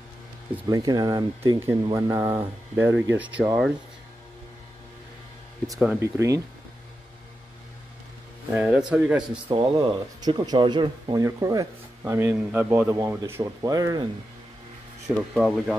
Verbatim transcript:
It's blinking, and I'm thinking when uh, battery gets charged, it's gonna be green. And that's how you guys install a trickle charger on your Corvette. I mean, I bought the one with the short wire and should have probably got